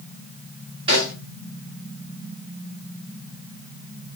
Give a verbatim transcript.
(no speech)